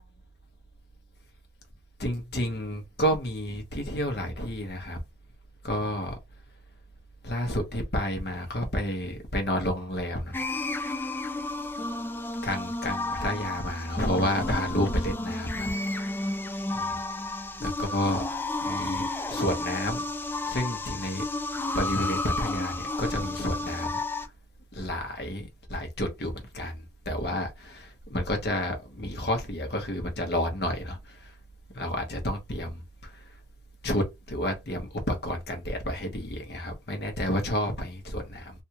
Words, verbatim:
จริงๆก็มีที่เที่ยวหลายที่นะครับก็ล่าสุดที่ไปมาก็ไปไปนอนโรงแรมนะกลางกลางพัทยามาเพราะว่าพาลูกไปเล่นน้ำแล้วก็มีสวนน้ำซึ่งจริงในบริเวณพัทยาเนี่ยก็จะมีสวนน้ำหลายหลายจุดอยู่เหมือนกันแต่ว่ามันก็จะมีข้อเสียก็คือมันจะร้อนหน่อยเนาะเราอาจจะต้องเตรียมชุดหรือว่าเตรียมอุปกรณ์กันแดดไว้ให้ดีอย่างเงี้ยครับไม่แน่ใจว่าชอบไปสวนน้ำ